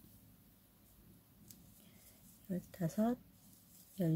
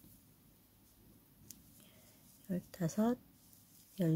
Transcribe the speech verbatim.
열다섯,